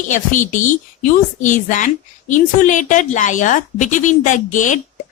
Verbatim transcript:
F E T use is an insulated layer between the gate